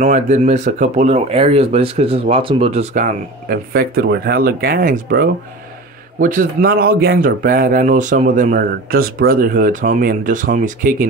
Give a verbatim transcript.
I know I did miss a couple little areas, but it's because Watsonville just got infected with hella gangs, bro. Which is, not all gangs are bad. I know some of them are just brotherhoods, homie, and just homies kicking